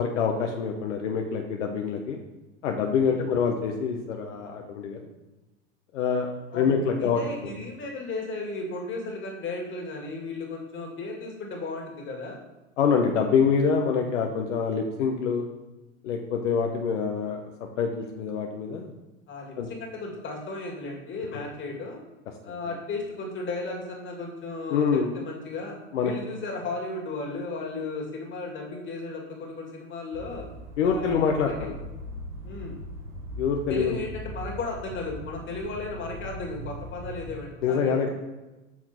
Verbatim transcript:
మనకి అవకాశం ఇవ్వకుండా రీమేక్‌లకి, డబ్బింగ్‌లకి ఆ! డబ్బింగ్ అంటే మరి వాళ్ళు చేసి ఇస్తారు ఆహ్, ఆటోమేటిక్‌గా. ఆహ్, అవును. రీమేక్‌లకి అయితే కావచ్చు. ఈ రీమేక్‌లు చేసేవి ఈ ప్రొడ్యూసర్‌లు గాని, డైరెక్టర్‌లు గాని వీళ్ళు కొంచెం కేర్ తీసుకుంటే బావుండిద్ది గదా! అవునండి. డబ్బింగ్ మీద మనకి ఆ కొంచెం లిప్ సింక్‌లు లేకపోతే వాటి మీద సబ్‌టైటిల్స్ మీద వాటి మీద ఆ! లిప్ కొంచెం సింక్ అంటే కొంచెం కష్టమయ్యిద్దిలెండి మ్యాచ్ చేయటం. కష్టం. ఆహ్, అట్‌లీస్ట్ కొంచెం డైలాగ్స్ అన్నా కొంచెం హ్మ్. చెప్తే మంచిగా వీళ్ళు మనకి చూసారా హాలీవుడ్ వాళ్ళు, వాళ్ళు సినిమాలు డబ్బింగ్ చేసేటప్పుడు కొన్ని కొన్ని సినిమాల్లో ప్యూర్ తెలుగు తెలుగు మనకి మాట్లాడతారు. హ్మ్. ప్యూర్ తెలుగు తెలుగు ఏంటంటే మనకు కూడా అర్థం కాదు. మనం తెలుగోళ్ళైనా మనకే అర్థం కాదు. కొత్త పదాలు ఏదో వింటే. నిజంగా అదే.